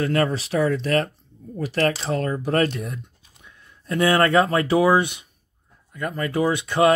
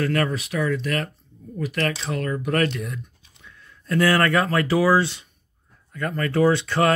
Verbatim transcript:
I never started that with that color, but I did. And then I got my doors. I got my doors cut.